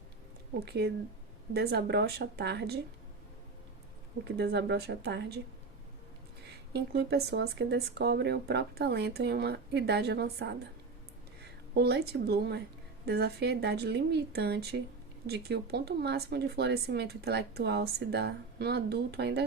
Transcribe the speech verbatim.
O que desabrocha à tarde, o que desabrocha à tarde, inclui pessoas que descobrem o próprio talento em uma idade avançada. O Late Bloomer desafia a idade limitante de que o ponto máximo de florescimento intelectual se dá no adulto ainda